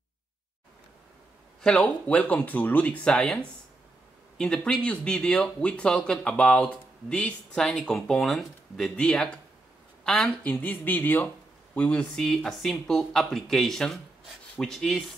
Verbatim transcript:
Hello, welcome to Ludic Science. In the previous video we talked about this tiny component, the D I A C, and in this video we will see a simple application which is